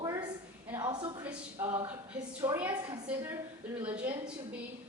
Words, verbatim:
And also Christ, uh, historians consider the religion to be